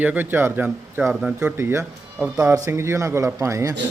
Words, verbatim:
ਇਹ ਕੋਈ ਚਾਰ ਜਾਂ ਚਾਰ ਦਿਨ ਝੋਟੀ ਆ। ਅਵਤਾਰ ਸਿੰਘ ਜੀ ਉਹਨਾਂ ਕੋਲ ਆਪਾਂ ਆਏ ਆ।